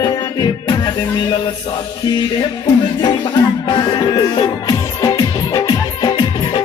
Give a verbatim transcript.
मिलल सखी रे